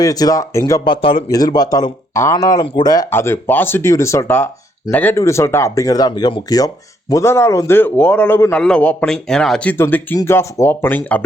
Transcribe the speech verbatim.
முயற்சி தான் எங்கே பார்த்தாலும் எதிர்பார்த்தாலும், ஆனாலும் கூட அது பாசிட்டிவ் ரிசல்ட்டாக நெகட்டிவ் ரிசல்ட்டாக அப்படிங்கிறது தான் மிக முக்கியம். முதல் நாள் வந்து ஓரளவு நல்ல ஓப்பனிங், ஏன்னா அஜித் வந்து கிங் ஆஃப் ஓப்பனிங் அப்படி